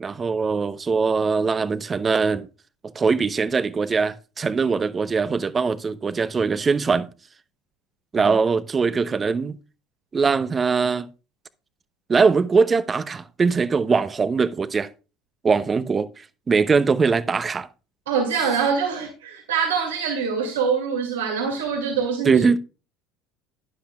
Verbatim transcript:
然后说让他们承认我投一笔钱在你国家，承认我的国家，或者帮我这个国家做一个宣传，然后做一个可能让他来我们国家打卡，变成一个网红的国家，网红国，每个人都会来打卡。哦，这样，然后就拉动这个旅游收入是吧？然后收入就都是你。对对